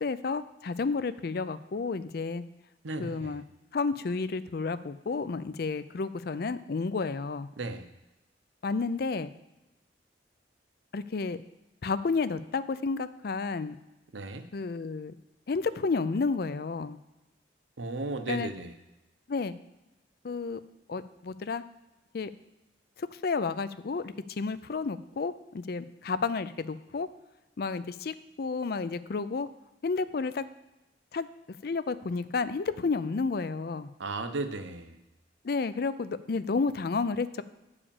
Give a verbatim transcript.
숙소에서 자전거를 빌려 갖고 인제 그 네네. 막 섬 주위를 돌아보고 막 인제 그러고서는 온 거예요. 네. 왔는데 이렇게 바구니에 넣었다고 생각한 네. 그 핸드폰이 없는 거예요. 어 그러니까는 네네네. 네. 그 어 뭐더라? 이렇게 숙소에 와 가지고 이렇게 짐을 풀어 놓고 인제 가방을 이렇게 놓고 막 인제 씻고 막 인제 그러고 핸드폰을 딱 찾 쓰려고 보니까 핸드폰이 없는 거예요. 아 네네. 네. 그래 갖고 너 예 너무 당황을 했죠.